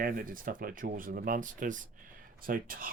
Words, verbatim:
And they did stuff like Jaws and the Monsters. So